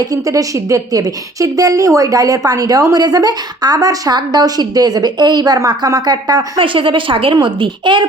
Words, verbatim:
কিন্তু এটা সিদ্ধ দিতে হবে। সিদ্ধ দিলে ওই ডালের পানিটাও মরে যাবে, আবার শাকটাও সিদ্ধ হয়ে যাবে। এইবার মাখা মাখা একটা এসে যাবে শাকের মধ্যে। এর